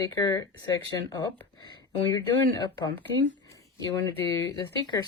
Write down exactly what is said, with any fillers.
thicker section up. And when you're doing a pumpkin, you want to do the thicker